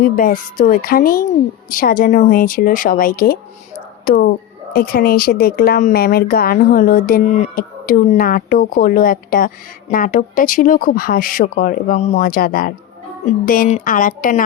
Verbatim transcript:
ব্যস্ত এখানেই সাজানো হয়েছিল সবাইকে। তো এখানে এসে দেখলাম ম্যামের গান হলো, দেন একটু নাটক হলো। একটা নাটকটা ছিল খুব হাস্যকর এবং মজাদার। দেন আর একটা